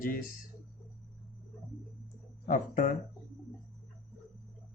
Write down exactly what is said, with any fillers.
is after